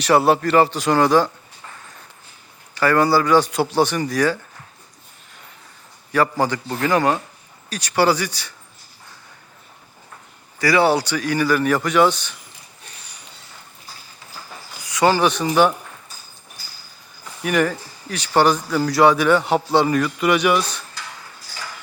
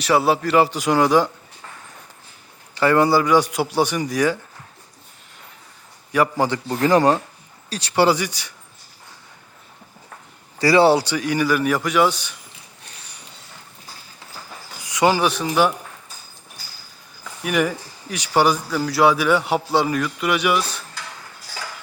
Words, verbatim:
İnşallah bir hafta sonra da hayvanlar biraz toplasın diye yapmadık bugün ama iç parazit deri altı iğnelerini yapacağız. Sonrasında yine iç parazitle mücadele haplarını yutturacağız.